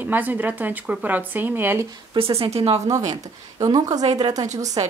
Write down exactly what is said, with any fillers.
mais um hidratante corporal de cem mililitros por sessenta e nove reais e noventa centavos. Eu nunca usei hidratante do Céu.